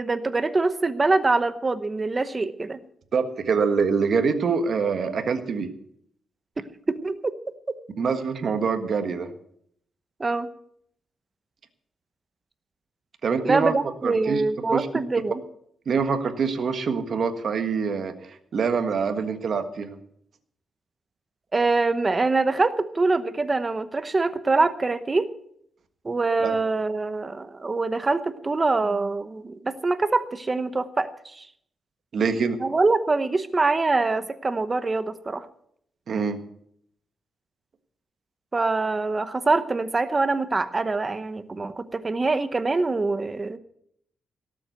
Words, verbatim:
ده انتوا جريتوا نص البلد على الفاضي من اللا شيء كده. بالظبط كده، اللي اللي جريته آه، اكلت بيه. بمناسبة موضوع الجري ده، اه طب انت ليه لا ما بجد فكرتيش تخش بوظت الدنيا. بطولات؟ ليه ما فكرتيش تخش بطولات في اي آه، لعبة من الالعاب اللي انت لعبتيها؟ أم، انا دخلت بطولة قبل كده، انا ما قلتلكش إن انا كنت بلعب كاراتيه و... لا. ودخلت بطولة بس ما كسبتش، يعني متوفقتش. ليه كده؟ انا بقول لك ما بيجيش معايا سكة موضوع الرياضة الصراحة، امم فخسرت من ساعتها وانا متعقدة بقى، يعني كم- كنت في نهائي كمان و...